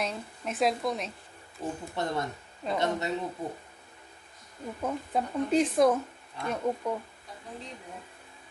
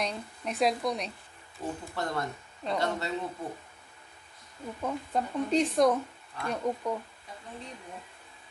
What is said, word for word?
May cellphone eh. Upo pa naman. Ano ba yung upo? Upo? Sampung piso. Ah? Yung upo. Tatlong libo.